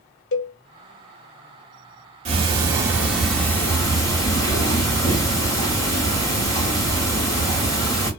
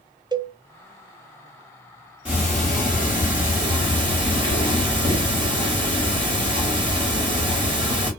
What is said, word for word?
(no speech)